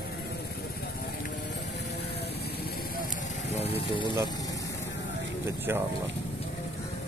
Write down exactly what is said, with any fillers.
दो लाख ते चार लाख